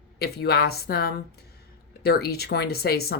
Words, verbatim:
if you ask them, they're each going to say something